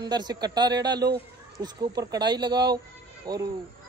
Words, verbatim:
अंदर से कटा रेड़ा लो, उसके ऊपर कढ़ाई लगाओ और